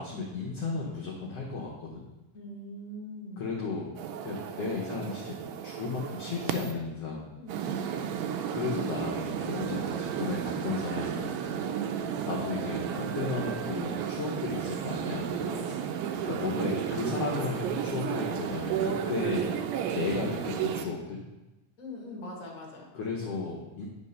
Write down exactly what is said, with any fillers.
봤으면 인사는 무조건 할 것 같거든. 음. 그래도 내가 이 사람이 진짜 죽을 만큼 싫지 않는 이상 그래도 나 지금의 감정사에 나도 이제 그때는 추억들이 있을 거 아니야. 뭔가 이렇게 그 사람은 그런 추억들이 있잖아. 그때 애가 느끼는 추억들. 응, 응, 맞아, 맞아. 그래서